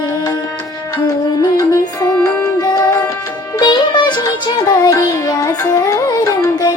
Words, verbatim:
होनी संग देवाजीच्या दारी आज रंग